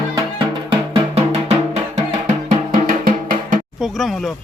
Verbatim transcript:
Programme হলো।